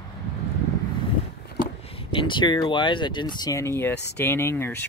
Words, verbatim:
Interior wise, I didn't see any uh, staining or